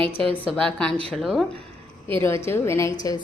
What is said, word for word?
వినాయక చవితి శుభాకాంక్షలు. ఈరోజు వినాయక చవితి